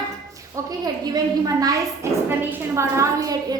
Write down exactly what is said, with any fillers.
Okay, he had given him a nice explanation about how he had